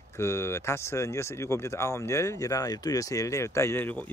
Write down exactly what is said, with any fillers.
그 다섯, 여섯, 일곱, 여덟, 아홉, 열, 열하나, 열둘, 열세, 열네, 열다, 열일곱,